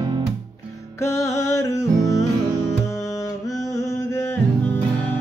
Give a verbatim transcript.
कारवां